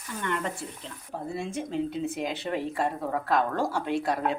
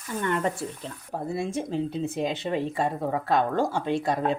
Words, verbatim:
അങ്ങ് അടച്ച് വയ്ക്കണം. പതിനഞ്ച് മിനിറ്റിന് ശേഷമേ ഈ കറി തുറക്കാവുള്ളൂ. അപ്പോൾ ഈ കറിവേപ്പില